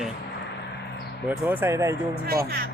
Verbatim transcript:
เบอร์โทรใส่ได้อยู่บ่